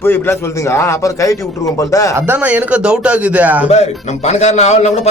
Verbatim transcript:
போய் இப்படிலாம் சொல்லுங்க அப்புறம் கைட்டி விட்டுருவோம் போல. அதான் எனக்கு டவுட் ஆகுது. நம்ம பணக்காரன் ஆகலாம் கூட